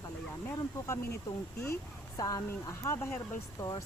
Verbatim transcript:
Palaya. Meron po kami nitong tea sa aming Ahaba Herbal Store